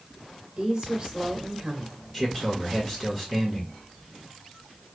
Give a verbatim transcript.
These were slow in coming. Ships overhead still standing.